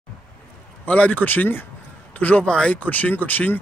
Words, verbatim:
Voilà du coaching. Toujours pareil, coaching, coaching.